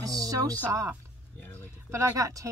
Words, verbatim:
It's oh, so soft. Yeah, I like it. But I got taste.